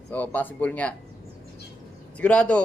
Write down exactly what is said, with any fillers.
So, possible nga. Sigurado,